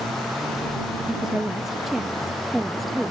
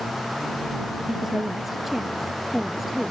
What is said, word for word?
Because her words have changed. Her words too.